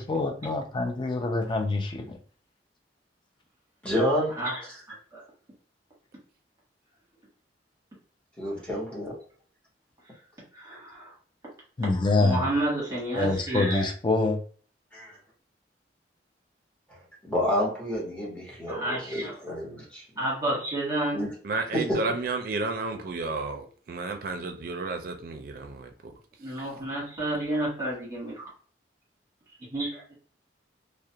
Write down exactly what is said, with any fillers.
Soğutma pencere رو بزن جیشیده جان چی گفتم کنم محمد حسینی هستی اسپو با امپویا دیگه بیخیال عباس شدن من عید دارم میام ایران امپویا من پنجاه یورو رو ازت میگیرم آقای بود نه نفر یه نفر دیگه میخوام